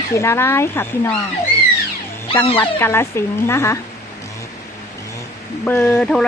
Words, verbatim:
ศรีนารายณ์ค่ะพี่น้องจังหวัดกาฬสินธุ์นะคะเบอร์โทร